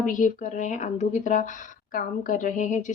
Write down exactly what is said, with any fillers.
behave कर रहे हैं, अंधों की तरह काम कर रहे हैं, जिस